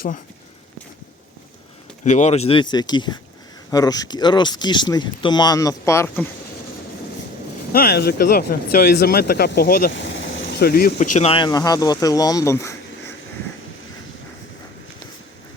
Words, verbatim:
Ліворуч, дивіться, який розкішний туман над парком. А, я вже казав, що цієї зими така погода, що Львів починає нагадувати Лондон.